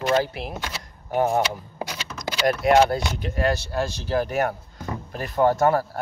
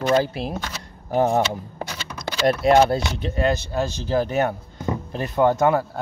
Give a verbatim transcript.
scraping um, it out as you, as, as you go down. But if I'd done it